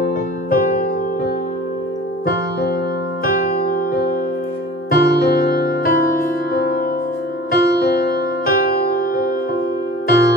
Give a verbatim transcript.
(no speech)